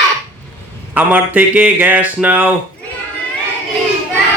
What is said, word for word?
আমার থেকে গ্যাস নাও।